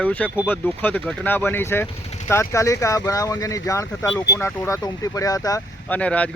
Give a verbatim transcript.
થયું છે ખૂબ જ દુઃખદ ઘટના બની છે। તાત્કાલિક આ બનાવ અંગેની જાણ થતાં લોકોના ટોળા તો ઉમટી પડ્યા હતા અને રાજ